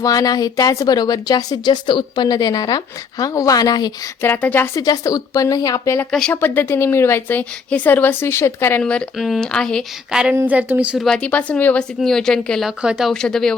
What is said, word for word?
वाण आहे, त्याचबरोबर जास्तीत जास्त उत्पन्न देणारा हा वाण आहे. तर आता जास्तीत जास्त उत्पन्न हे आपल्याला कशा पद्धतीने मिळवायचं आहे हे सर्वस्वी शेतकऱ्यांवर आहे. कारण जर तुम्ही सुरुवातीपासून व्यवस्थित नियोजन केलं, खत औषधं व्यवस्थित